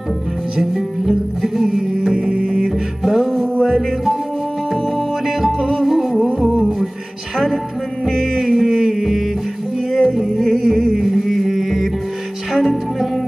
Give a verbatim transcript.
جنب الكبير ما هو اللي يقول يقول شحال تمنيت يا شحال تمنيت